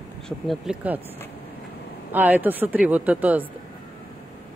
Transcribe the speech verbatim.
чтобы не отвлекаться. А, это, смотри, вот это